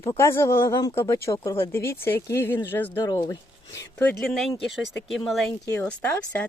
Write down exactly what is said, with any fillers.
Показувала вам кабачок круглий. Дивіться, який він вже здоровий. Той длинненький, щось такий маленький остався,